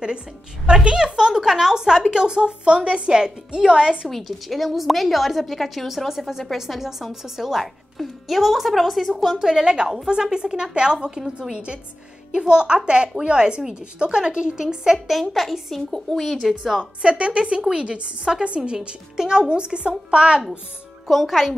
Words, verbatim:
interessante. Pra quem é fã do canal sabe que eu sou fã desse app, iOS Widget. Ele é um dos melhores aplicativos para você fazer personalização do seu celular. E eu vou mostrar pra vocês o quanto ele é legal. Vou fazer uma pista aqui na tela, vou aqui nos widgets e vou até o iOS Widget. Tocando aqui, a gente tem setenta e cinco widgets, ó. setenta e cinco widgets. Só que assim, gente, tem alguns que são pagos com o carimbo